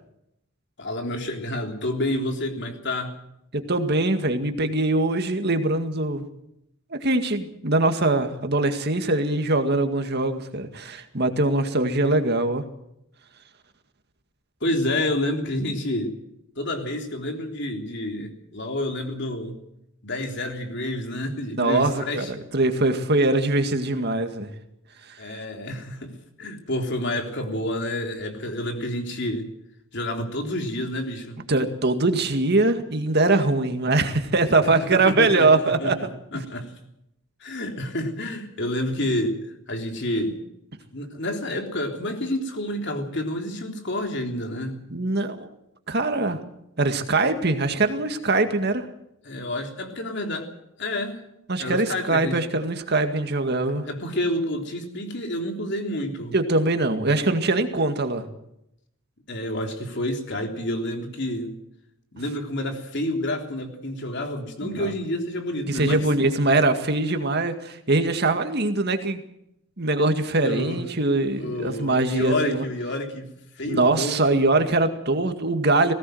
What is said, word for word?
Fala, meu chegado. Tô bem, e você, como é que tá? Eu tô bem, velho. Me peguei hoje lembrando do. É que a gente, da nossa adolescência, ali jogando alguns jogos, cara. Bateu uma nostalgia legal, ó. Pois é, eu lembro que a gente, toda vez que eu lembro de, de LoL, eu lembro do dez zero de Graves, né? De Graves Nossa, cara. Trash. tre- Foi, foi, era divertido demais, velho. É... Pô, foi uma época boa, né? Época, eu lembro que a gente jogava todos os dias, né, bicho? T- Todo dia e ainda era ruim, mas essa parte que era melhor. Eu lembro que a gente, nessa época, como é que a gente se comunicava? Porque não existia o Discord ainda, né? Não, cara. Era Skype? Acho que era no Skype, né? Era? É, eu acho, é porque na verdade, é, Acho que era o era Skype que a Skype, acho que era no gente. Skype que a gente É jogava. porque o, o TeamSpeak eu nunca usei Eu muito. também não. Eu acho que eu não tinha nem conta lá. É, eu acho que foi Skype. E eu lembro que. Lembra como era feio o gráfico na época que a gente jogava? Bicho? Não que hoje em Não. dia seja bonito, Que né? seja Mas. bonito, mas era feio demais. E a gente achava lindo, né? Que negócio diferente, O, as o magias. Yorick, o Yorick feio, Nossa, torto. e a hora que era torto, o galho.